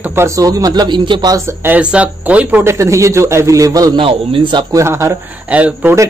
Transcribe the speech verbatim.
Purse होगी, मतलब इनके पास ऐसा कोई प्रोडक्ट नहीं है जो अवेलेबल ना हो। मीन्स आपको यहाँ हर प्रोडक्ट